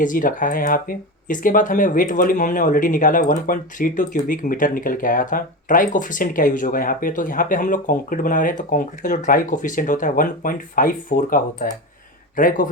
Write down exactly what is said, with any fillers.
KG रखा है यहाँ पे। इसके बाद हमें वेट वॉल्यूम हमने ऑलरेडी निकाला one point three to cubic metre निकल के आया था। ड्राई कोफिशिएंट क्या यूज होगा यहाँ पे, तो यहाँ पे हम लोग कंक्रीट बना रहे हैं तो कंक्रीट का जो ड्राई कोफिशिएंट होता है वन पॉइंट फाइव फोर का होता है। ड्राई